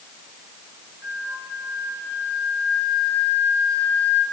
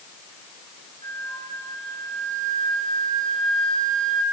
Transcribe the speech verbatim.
(no speech)